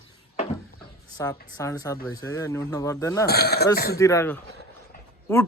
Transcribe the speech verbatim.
सात साढे सात भइसक्यो नि उठ्नु पर्दैन। बस सुतिरहेको उठ